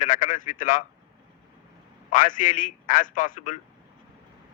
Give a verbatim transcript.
in accordance with law, as early as possible